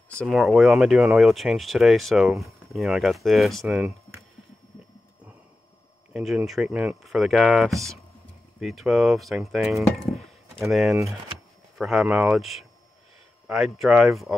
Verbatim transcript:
some more oil. I'm gonna do an oil change today, so you know I got this, and then engine treatment for the gas, V twelve, same thing, and then for high mileage. I drive a